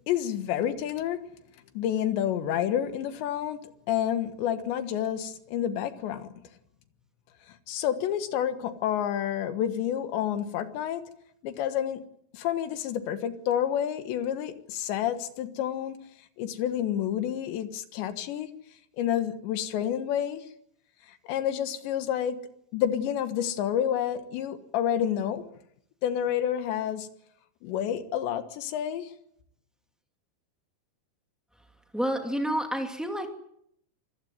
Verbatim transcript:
Is very Taylor being the writer in the front and like not just in the background. So can we start co- our review on Fortnite? Because I mean, for me, this is the perfect doorway. It really sets the tone. It's really moody. It's catchy in a restraining way, and it just feels like the beginning of the story where you already know the narrator has way a lot to say. Well, you know, I feel like